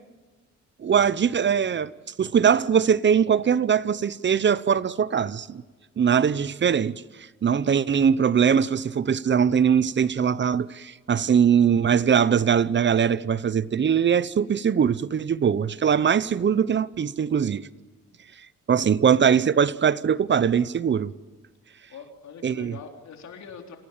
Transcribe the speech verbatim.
a dica, é, os cuidados que você tem em qualquer lugar que você esteja fora da sua casa, assim, nada de diferente. Não tem nenhum problema, se você for pesquisar, não tem nenhum incidente relatado, assim, mais grave das, da galera que vai fazer trilha, ele é super seguro, super de boa. Acho que ela é mais seguro do que na pista, inclusive. Então, assim, quanto a isso, você pode ficar despreocupado, é bem seguro. Olha que legal. É... Sabe que outra,